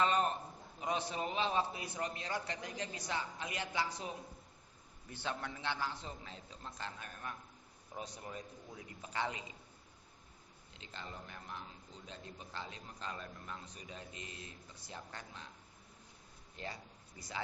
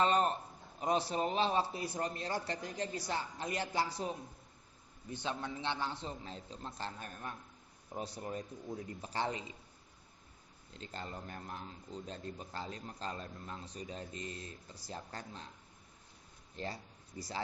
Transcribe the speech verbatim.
Kalau Rasulullah waktu Isra Mi'raj katanya bisa lihat langsung, bisa mendengar langsung. Nah itu mah karena memang Rasulullah itu udah dibekali. Jadi kalau memang udah dibekali, maka kalau memang sudah dipersiapkan mah ya bisa